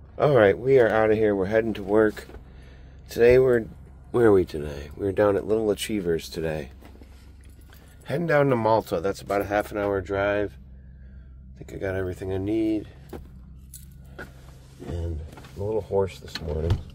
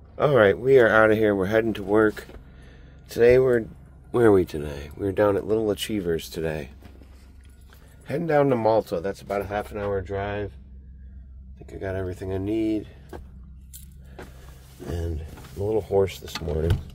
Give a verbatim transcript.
Alright, we are out of here. We're heading to work. Today we're... Where are we today? We're down at Little Achievers today. Heading down to Malta. That's about a half an hour drive. I think I got everything I need. And I'm a little hoarse this morning.